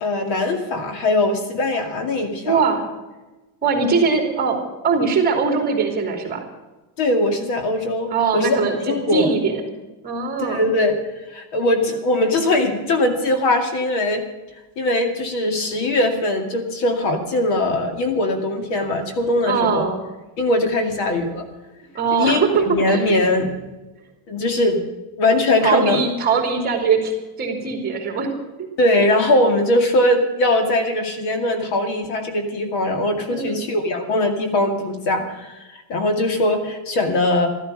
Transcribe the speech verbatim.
呃南法还有西班牙那一片儿。哇哇，你之前哦哦，你是在欧洲那边现在是吧？对，我是在欧洲，哦，我是在那可能近近一英国。点。对对哦，对，我之我们之所以这么计划，是因为因为就是十一月份就正好进了英国的冬天嘛，秋冬的时候，哦英国就开始下雨了，就哦，阴雨绵绵，就是完全看逃不到。离逃离一下这个季这个季节是吗？对，然后我们就说要在这个时间段逃离一下这个地方，然后出去去有阳光的地方度假，然后就说选的